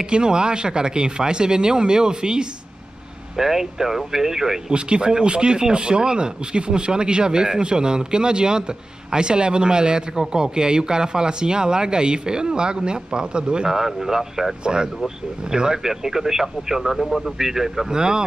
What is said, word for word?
Aqui não acha, cara, quem faz. Você vê, nem o meu eu fiz. É, então, eu vejo aí. Os que, fu os que funciona, os que funciona que já veio é. funcionando. Porque não adianta. Aí você leva numa elétrica qualquer, aí o cara fala assim, ah, larga aí. Eu não largo nem a pau, tá doido? Ah, não dá certo, correto você. Você é. vai ver, assim que eu deixar funcionando, eu mando o vídeo aí pra você. Não.